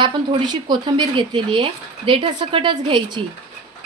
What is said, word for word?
आपण थोडीशी कोथिंबीर घेतलेली आहे, देठासकटच घ्यायची.